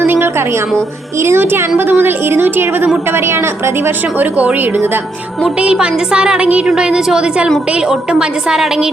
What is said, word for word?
നിങ്ങൾക്കറിയാമോ? ഇരുന്നൂറ്റി അൻപത് മുതൽ ഇരുന്നൂറ്റി എഴുപത് മുട്ട വരെയാണ് പ്രതിവർഷം ഒരു കോഴി ഇടുന്നത്. മുട്ടയിൽ പഞ്ചസാര അടങ്ങിയിട്ടുണ്ടോ എന്ന് ചോദിച്ചാൽ മുട്ടയിൽ ഒട്ടും പഞ്ചസാര അടങ്ങി